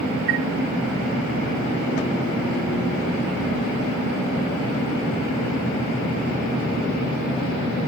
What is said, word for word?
(no speech)